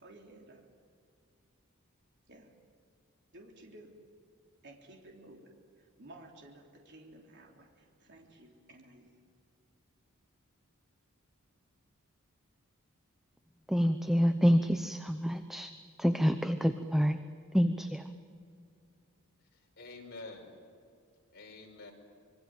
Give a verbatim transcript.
Throw your hands up. Yeah. Do what you do. And keep it moving. Marching up the Kingdom Highway. Thank you, and I Thank you. Thank you so much. To God be the glory. Thank you.